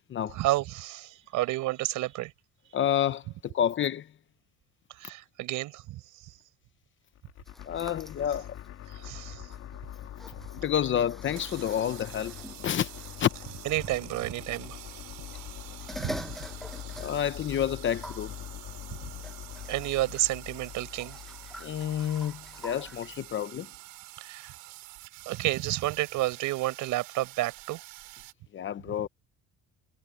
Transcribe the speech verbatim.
Now, How? How do you want to celebrate? uh, the coffee. Again? Uh, yeah, because uh, thanks for the all the help. Anytime, bro, anytime. Uh, I think you are the tech guru. And you are the sentimental king. Mm, yes, mostly proudly. Okay, just wanted to ask, do you want a laptop back too? Yeah, bro.